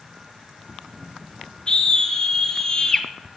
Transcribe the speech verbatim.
(no speech)